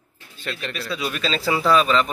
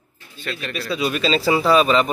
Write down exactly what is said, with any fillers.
शेतकरी का जो भी कनेक्शन था बराबर